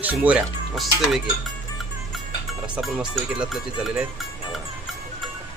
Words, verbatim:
चिंबोऱ्या मस्त वेगळे रस्ता पण मस्त वेगळे लचलचीत झालेले आहेत.